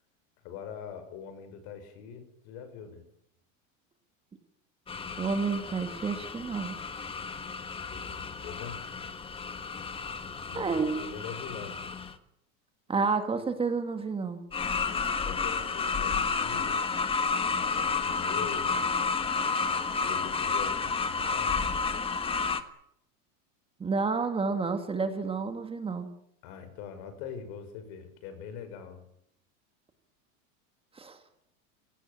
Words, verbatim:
Agora, o homem do Tai Chi, tu já viu, né? O homem do Tai Chi, acho que não. É. Eu não vi, não. Ah, com certeza eu não vi, não. Não, não, não. Se ele é vilão, eu não vi, não. Ah, então anota aí pra você ver, que é bem legal.